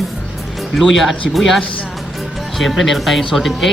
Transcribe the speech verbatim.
luya at sibuyas. Siyempre meron tayong salted egg.